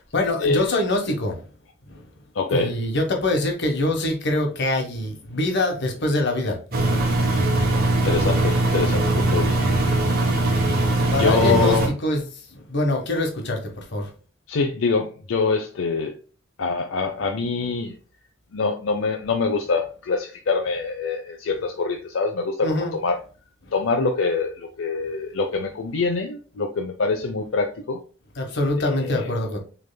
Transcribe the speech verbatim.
Bueno, yo Eh, soy gnóstico ok. y yo te puedo decir que yo sí creo que hay vida después de la vida. Interesante, interesante punto de vista. Para alguien Yo, gnóstico es... Bueno, quiero escucharte, por favor. sí, digo, yo, este, a, a, a mí no, no me, no me gusta clasificarme en ciertas corrientes, ¿sabes? Me gusta como Ujú. tomar, tomar lo que, lo que, lo que me conviene, lo que me parece muy práctico. Absolutamente de eh, acuerdo con...